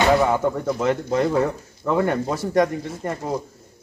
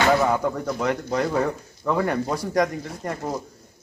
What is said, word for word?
अब हातापाई त भयो भयो भयो र पनि हामी बस्यौँ त्यहाँदेखिको चाहिँ त्यहाँको